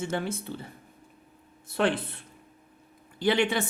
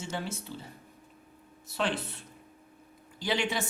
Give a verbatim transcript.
da mistura. Só isso. E a letra